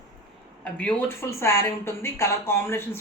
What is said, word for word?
Beautiful sari ఉంటుంది. Colour combinations